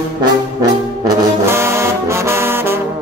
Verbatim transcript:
(no speech)